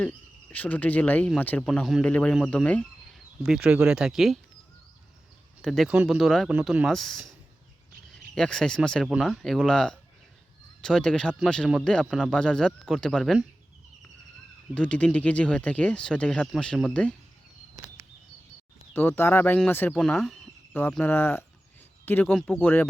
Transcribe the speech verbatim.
ষোলোটি জেলায় মাছের পোনা হোম ডেলিভারির মাধ্যমে বিক্রয় করে থাকি। তো দেখুন বন্ধুরা, নতুন মাছ এক সাইজ মাছের পোনা, এগুলা ছয় থেকে সাত মাসের মধ্যে আপনারা বাজারজাত করতে পারবেন। দুইটি তিনটি কেজি হয়ে থাকে ছয় থেকে সাত মাসের মধ্যে। তো তারা ব্যাং মাছের পোনা, তো আপনারা কীরকম পুকুরে